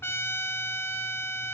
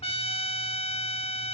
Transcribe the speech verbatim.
(no speech)